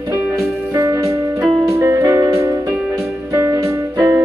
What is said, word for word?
(no speech)